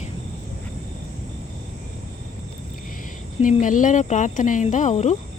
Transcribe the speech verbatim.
ನಿಮ್ಮೆಲ್ಲರ ಪ್ರಾರ್ಥನೆಯಿಂದ ಅವರು